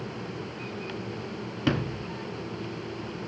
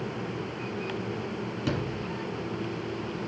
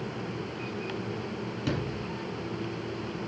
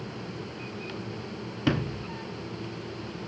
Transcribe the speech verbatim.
(no speech)